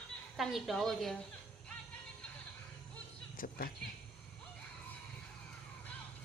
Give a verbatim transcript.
Tăng nhiệt độ rồi kìa. Sắp tắt.